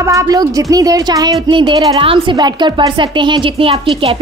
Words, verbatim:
अब आप लोग जितनी देर चाहे उतनी देर आराम से बैठकर पढ़ सकते हैं, जितनी आपकी कैपेसिटी